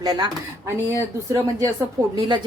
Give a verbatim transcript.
आपल्याला. आणि दुसरं म्हणजे असं फोडणीला